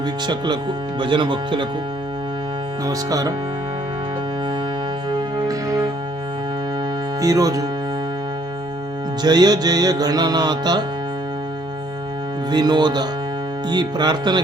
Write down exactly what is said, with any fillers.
వీక్షకులకు భజన భక్తులకు నమస్కారం. ఈరోజు జయ జయ గణనాథ వినోద ఈ ప్రార్థన